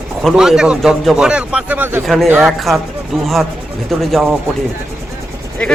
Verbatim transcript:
ঘন এবং জমজমাট। এখানে এক হাত দু হাত ভেতরে যাওয়া কঠিন।